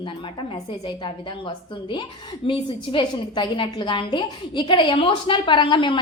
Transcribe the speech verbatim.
అనమాట. మెసేజ్ అయితే ఆ విధంగా వస్తుంది మీ సిచ్యువేషన్కి తగినట్లుగా అండి. ఇక్కడ ఎమోషనల్ పరంగా మిమ్మల్ని